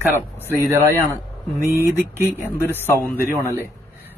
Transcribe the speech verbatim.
നമസ്കാരം, ശ്രീധറായാണ്. നീതിക്ക് എന്തൊരു സൗന്ദര്യമാണല്ലേ.